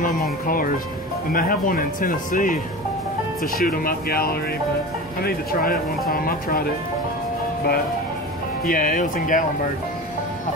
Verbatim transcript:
them on cars, and they have one in Tennessee. It's a shoot 'em up gallery, but I need to try it one time. I've tried it, but yeah, it was in Gatlinburg.